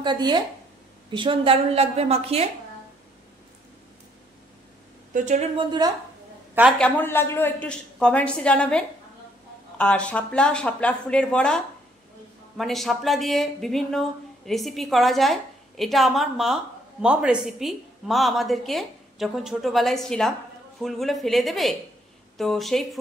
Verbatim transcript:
লঙ্কা দিয়ে ভীষণ দারুণ লাগবে মাখিয়ে। তো চলুন বন্ধুরা, কার কেমন লাগলো একটু কমেন্টসে জানাবেন। আর শাপলা শাপলা ফুলের বড়া মানে শাপলা দিয়ে বিভিন্ন রেসিপি করা যায়, এটা আমার মা মম রেসিপি। মা আমাদেরকে যখন ছোটোবেলায় ছিলাম ফুলগুলো ফেলে দেবে, তো সেই